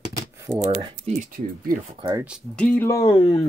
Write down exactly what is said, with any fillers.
for these two beautiful cards. D-Loan.